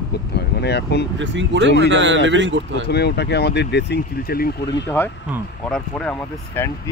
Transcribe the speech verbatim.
করতে হয়, মানে এখন ড্রেসিং করে লেভেলিং করতে হয়। প্রথমে ওটাকে আমাদের ড্রেসিং চিলচেলিং করে নিতে হয়, করার পরে আমাদের স্যান্ড